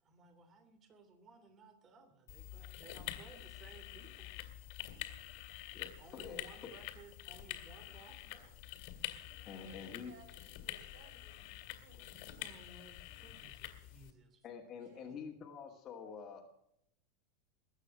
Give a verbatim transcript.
I'm like, well, how you chose one and not the other? They they don't play the same people. Only one record, only one basketball. And, and he. And, and, and he's also uh,